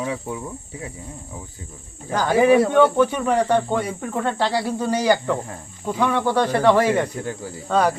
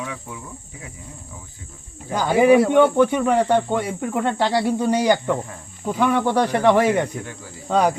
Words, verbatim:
আমরা করব, ঠিক আছে? হ্যাঁ, অবশ্যই করব। আগের এমপিও প্রচুর, মানে তার এমপির কোটার টাকা কিন্তু নেই একটা, কোথাও না কোথাও সেটা হয়ে গেছে। হ্যাঁ।